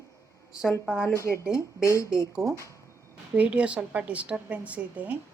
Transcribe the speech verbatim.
ಸ್ವಲ್ಪ ಆಲೂಗೆಡ್ಡೆ ಬೇಯಬೇಕು. ವಿಡಿಯೋ ಸ್ವಲ್ಪ ಡಿಸ್ಟರ್ಬೆನ್ಸ್ ಇದೆ.